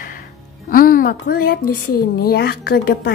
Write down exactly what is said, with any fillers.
Hmm, aku lihat di sini ya ke depan